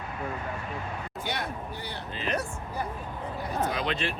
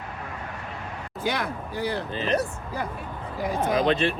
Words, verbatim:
Yeah, yeah, yeah. It is? Yeah. yeah it's, uh, uh, what'd you,